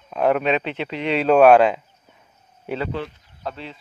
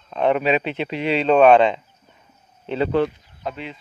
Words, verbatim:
और मेरे पीछे पीछे ये लोग आ रहा है। ये लोग को अभी